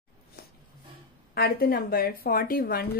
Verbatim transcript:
അടുത്ത number forty one